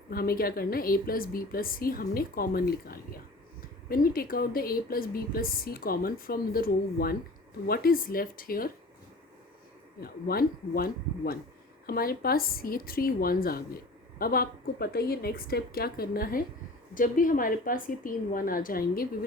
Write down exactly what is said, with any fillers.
हमें क्या करना है, ए प्लस बी प्लस सी हमने कॉमन निकाल लिया. When we take out the A plus B plus C common from the row one, तो what is left here, one one one. हमारे पास ये थ्री वन्स आ गए. अब आपको पता ही है नेक्स्ट स्टेप क्या करना है. जब भी हमारे पास ये तीन वन आ जाएंगे, वी विल